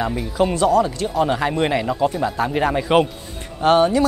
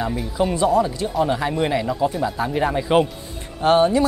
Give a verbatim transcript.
Mình không rõ là cái chiếc Honor hai mươi này nó có phiên bản tám gi ga bai hay không. À, nhưng mà